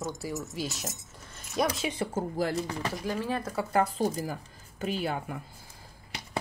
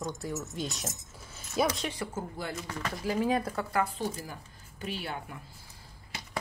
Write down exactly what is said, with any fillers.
крутые вещи. Я вообще все круглое люблю. Так для меня это как-то особенно приятно.